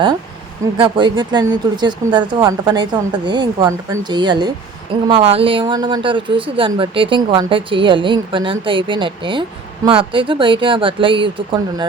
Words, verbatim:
ఇంకా పొయ్యి గట్లన్నీ తుడిచేసుకున్న తర్వాత వంట పని అయితే ఉంటుంది. ఇంక వంట పని చేయాలి. ఇంక మా వాళ్ళు ఏం వండమంటారో చూసి దాన్ని బట్టి అయితే ఇంక వంట చేయాలి. ఇంక పని అంతా అయిపోయినట్టే. మా అత్త అయితే బయట బట్టలు అవి ఉతుక్కుంటున్నారు.